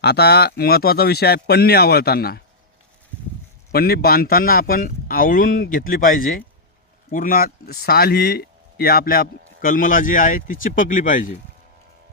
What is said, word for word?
आता महत्त्वाचा विषय आहे पन्नी आवळताना. पन्नी बांधताना आपण आवळून घेतली पाहिजे. पूर्ण साल ही या आपल्या कलमाला जी आहे ती चिपकली पाहिजे.